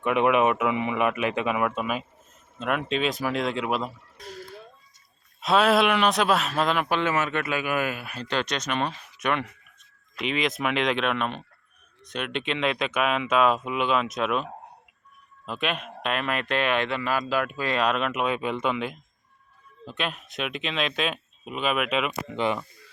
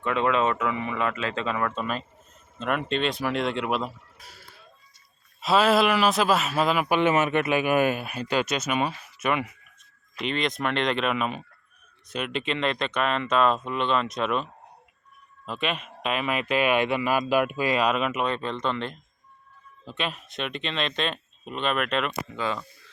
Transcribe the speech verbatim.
ఇక్కడ కూడా ఒకటి రెండు మూడు లాట్లు అయితే కనబడుతున్నాయి. రండి టీవీఎస్ మండి దగ్గర పోదాం. హాయ్ హలో నమస్తే, మదనపల్లి మార్కెట్లోకి అయితే వచ్చేసినాము. చూడండి టీవీఎస్ మండి దగ్గర ఉన్నాము. షెడ్ కింద అయితే కాయ అంతా ఫుల్గా ఉంచారు. ఓకే, టైం అయితే ఐదున్నర దాటిపోయి ఆరు గంటల వైపు వెళ్తుంది. ఓకే, షెడ్ కింద అయితే ఫుల్గా పెట్టారు. ఇంకా